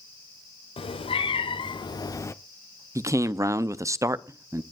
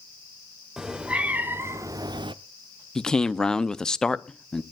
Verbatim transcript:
He came round with a start and